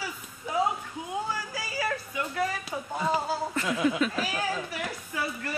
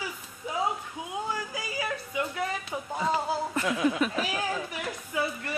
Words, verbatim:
so cool and they are so good at football. And they're so good.